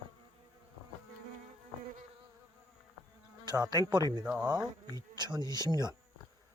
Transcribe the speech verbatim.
자, 땡벌입니다. 이천이십 년